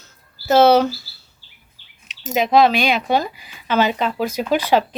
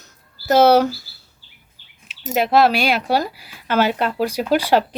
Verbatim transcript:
তো দেখো আমি এখন আমার কাপড় চোপড় সব